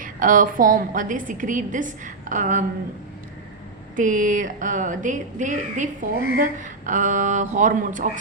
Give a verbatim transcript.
uh, form, or they secrete this um, they uh, they they they form the uh, hormones,